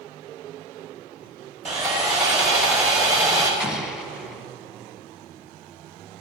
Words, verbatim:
(no speech)